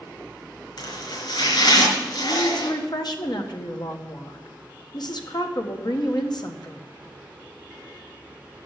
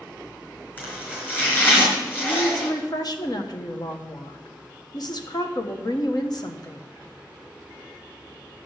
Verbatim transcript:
You need some refreshment after your long walk. Missus Cropper will bring you in something.